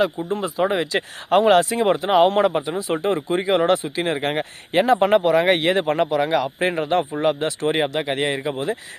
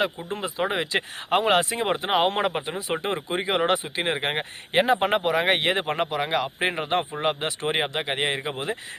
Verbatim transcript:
குடும்பத்தோடு வச்சு அவங்கள அசிங்கப்படுத்தணும் அவமானப்படுத்தணும்னு சொல்லிட்டு ஒரு குறிக்கோளோட சுற்றின்னு இருக்காங்க. என்ன பண்ண போகிறாங்க ஏது பண்ண போகிறாங்க அப்படின்றது தான் full of the story of the கதையாக இருக்க போது.